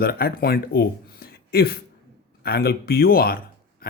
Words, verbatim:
जर at point O, if angle P O R